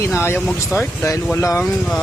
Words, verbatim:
na ayaw mag-start dahil walang uh,